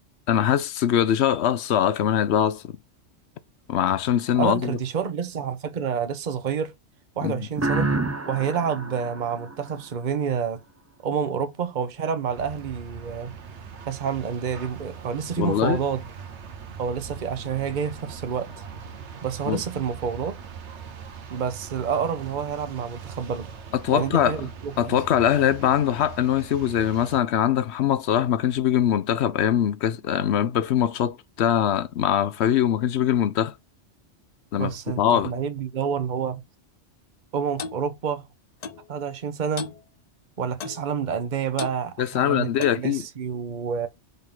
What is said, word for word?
انا حاسس جراديشار اسرع كمان هيبقى اسرع، عشان سنه اه اصغر. جراديشار لسه على فكرة لسه صغير، واحد وعشرين سنة، وهيلعب مع منتخب سلوفينيا أمم أوروبا. هو مش هيلعب مع الأهلي آه، كأس عالم الأندية دي. هو لسه في والله. مفاوضات. هو لسه في، عشان هي جاية في نفس الوقت، بس هو لسه في المفاوضات. بس الأقرب إن هو هيلعب مع منتخب بلده. يعني دي اتوقع حاجة بتروح اتوقع وتيجي. الاهلي هيبقى عنده حق ان هو يسيبه، زي مثلا كان عندك محمد صلاح ما كانش بيجي المنتخب ايام كاس، ما يبقى في ماتشات بتاع مع فريقه وما كانش بيجي المنتخب لما بس أنت بتتعارض. اللعيب بيدور إن هو أمم أوروبا واحد وعشرين سنة، ولا كأس عالم الأندية بقى كاس العالم أيام للانديه اكيد. ميسي